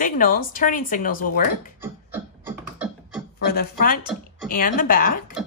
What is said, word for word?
signals, turning signals will work for the front and the back.